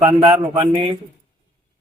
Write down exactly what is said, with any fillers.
दुकानदार लोकांनी